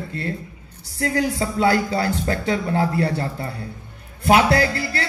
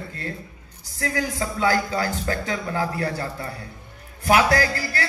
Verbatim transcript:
के civil supply का inspector बना दिया जाता है। फातेह गिलगित